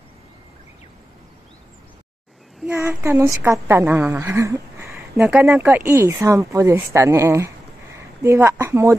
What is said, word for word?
いやー、楽しかったな。なかなかいい散歩でしたね。では、戻